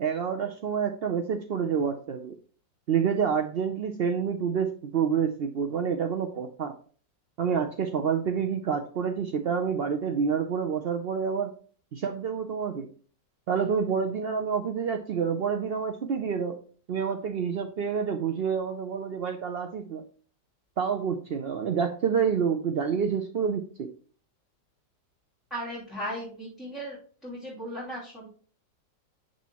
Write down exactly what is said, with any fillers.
এগারোটার সময় একটা মেসেজ করেছে হোয়াটসঅ্যাপে, লিখেছে urgently send me to this progress report. মানে এটা কোনো কথা? আমি আজকে সকাল থেকে কি কাজ করেছি সেটা আমি বাড়িতে ডিনার করে বসার পরে আবার হিসাব দেবো তোমাকে? তাহলে তুমি পরের দিন আর আমি অফিসে যাচ্ছি কেন? পরের দিন আমায় ছুটি দিয়ে দাও। তুমি আমার থেকে হিসাব পেয়ে গেছো, খুশি হয়ে আমাকে বলো যে ভাই কাল আসিস না, তাও করছে না। মানে যাচ্ছে তাই লোক জ্বালিয়ে শেষ করে দিচ্ছে। আরে ভাই মিটিং এর তুমি যে বললা না, শোন